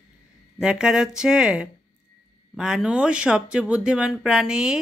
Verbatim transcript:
দেখা যাচ্ছে মানুষ সবচেয়ে বুদ্ধিমান প্রাণী।